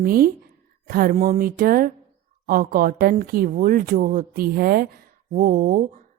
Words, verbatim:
में थर्मोमीटर और कॉटन की वूल जो होती है वो